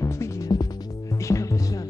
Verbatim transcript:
Mir, ich kann es ja